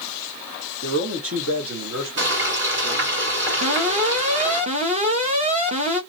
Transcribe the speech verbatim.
There were only two beds in the nursery.